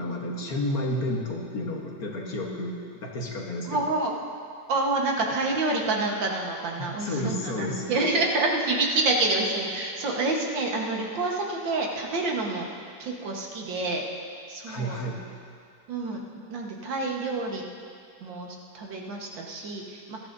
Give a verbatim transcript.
まで純米弁当っていうのを売ってた記憶だけしかないんですけど。ああ、ああ、なんかタイ料理かなんかなのかな。美味しそうですそうなです。響きだけで美味しそう。そう、私ね、あの旅行先で食べるのも結構好きで、はいはい。そう、うん、なんでタイ料理も食べましたし、まあ